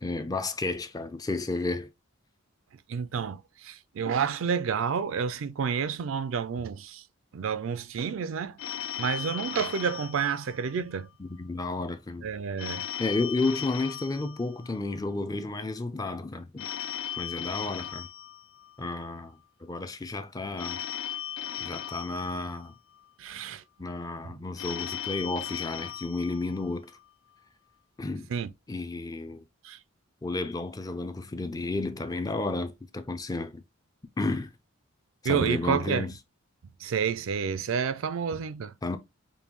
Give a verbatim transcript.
É, basquete, cara. Não sei se você vê. Então, eu acho legal, eu sim conheço o nome de alguns, de alguns times, né? Mas eu nunca fui de acompanhar, você acredita? Da hora, cara. É, É, eu, eu ultimamente tô vendo pouco também. Jogo eu vejo mais resultado, cara. Mas é da hora, cara. Ah, agora acho que já tá, já tá na, na, nos jogos de playoff já, né? Que um elimina o outro. sim. E o LeBron tá jogando com o filho dele, tá bem da hora o que tá acontecendo. Sabe Viu? o E LeBron qual que é? James? Sei, sei, esse é famoso, hein, cara? Tá no,